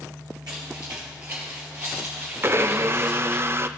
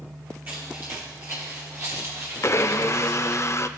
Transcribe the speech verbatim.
(no speech)